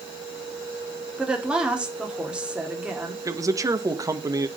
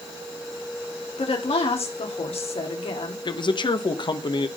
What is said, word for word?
But at last the horse said again, "It was a cheerful company